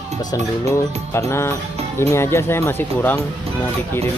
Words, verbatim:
pesen dulu karena ini aja saya masih kurang, mau dikirim